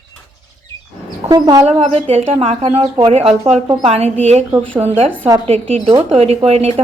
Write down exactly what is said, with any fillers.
খুব ভালোভাবে তেলটা মাখানোর পরে অল্প অল্প পানি দিয়ে খুব সুন্দর সফট একটি ডো তৈরি করে নিতে